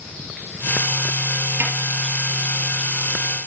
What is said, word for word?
(no speech)